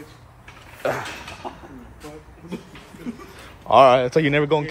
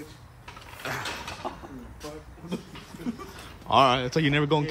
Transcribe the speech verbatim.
All right, so you're never going